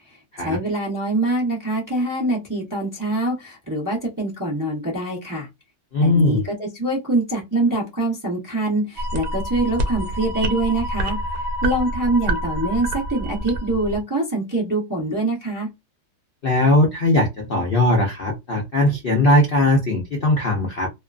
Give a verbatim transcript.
ใช้เวครับลาน้อยมากนะคะแค่ห้านาทีตอนเช้าหรือว่าจะเป็นก่อนนอนก็ได้ค่ะอืแบบมนี้ก็จะช่วยคุณจัดลำดับความสำคัญและก็ช่วยลดความเครียดได้ด้วยนะคะลองทำอย่างต่อเนื่องสักหนึ่งอาทิตย์ดูแล้วก็สังเกตดูผลด้วยนะคะ แล้วถ้าอยากจะต่อยอดอะครับจากการเขียนรายการสิ่งที่ต้องทำครับ